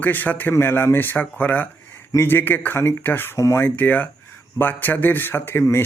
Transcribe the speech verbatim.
লোকের সাথে মেলামেশা করা, নিজেকে খানিকটা সময় দেয়া, বাচ্চাদের সাথে